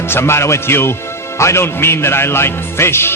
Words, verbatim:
What's the matter with you? I don't mean that I like fish.